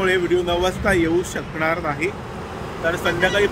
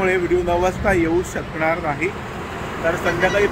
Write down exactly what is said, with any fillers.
video नऊ वाजता येऊ शकणार नाही, तर संध्याकाळी